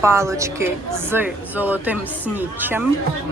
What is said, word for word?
палочки з золотим сніччям.